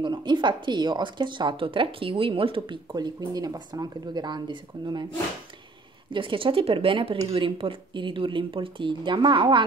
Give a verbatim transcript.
Infatti io ho schiacciato tre kiwi molto piccoli, quindi ne bastano anche due grandi secondo me. Li ho schiacciati per bene per ridurre in ridurli in poltiglia, ma ho